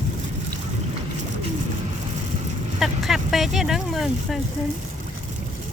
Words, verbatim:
ตักขับไปเจ๊ดังเมืองใส่ขึ้น